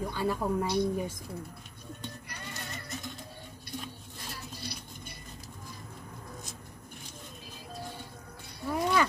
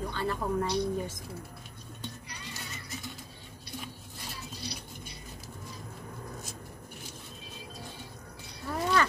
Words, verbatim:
Yung anak kong nine years old. Ah!